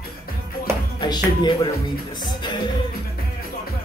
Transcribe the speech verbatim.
I should be able to read this.